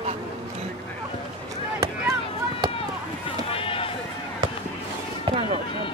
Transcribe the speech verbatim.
看了看了。